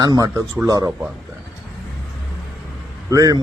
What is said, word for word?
ನಾನು ಮಾತಾಡ್ ಸುಳ್ಳಾರೋಪ ಅಂತ.